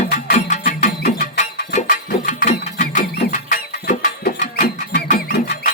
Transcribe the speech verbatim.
(no speech)